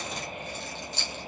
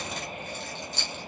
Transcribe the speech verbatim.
(no speech)